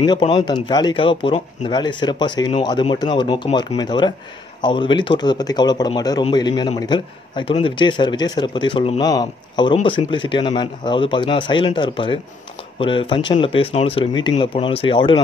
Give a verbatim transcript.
எங்கே போனாலும் தன் வேலைக்காக போகிறோம், அந்த வேலையை சிறப்பாக செய்யணும், அது மட்டும்தான் அவர் நோக்கமாக இருக்குமே தவிர அவர் வெளி தோற்றத்தை பற்றி கவலைப்பட மாட்டார். ரொம்ப எளிமையான மனிதர். அதை தொடர்ந்து விஜய் சார் விஜய் சாரை பற்றி சொல்லணும்னா அவர் ரொம்ப சிம்பிளிசிட்டியான மேன். அதாவது பார்த்தீங்கன்னா சைலண்ட்டாக இருப்பார். ஒரு ஃபங்க்ஷனில் பேசினாலும் சரி, மீட்டிங்கில் போனாலும் சரி, ஆடியோ